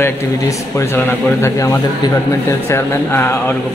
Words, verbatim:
activities পরিচালনা করে থাকি আমাদের ডিপার্টমেন্টের চেয়ারম্যান অর্ঘ্য